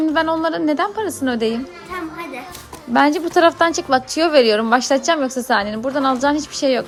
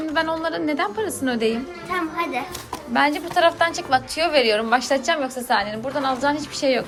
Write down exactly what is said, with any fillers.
Ben onlara neden parasını ödeyeyim? Tamam hadi. Bence bu taraftan çık. Bak tüyo veriyorum. Başlatacağım yoksa sahnenin. Buradan alacağın hiçbir şey yok.